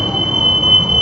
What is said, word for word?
(no speech)